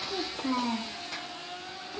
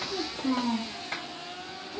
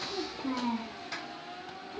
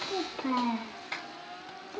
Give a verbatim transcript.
Okay.